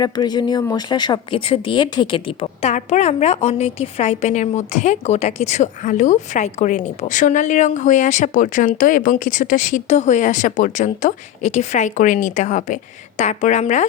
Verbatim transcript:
প্রয়োজনীয় মশলা সব কিছু দিয়ে ঢেকে দিব। তারপর আমরা অন্য একটি ফ্রাই প্যানের মধ্যে গোটা কিছু আলু ফ্রাই করে নিব সোনালি রং হয়ে আসা পর্যন্ত এবং কিছুটা সিদ্ধ হয়ে আসা পর্যন্ত এটি ফ্রাই করে নিতে হবে। তারপর আমরা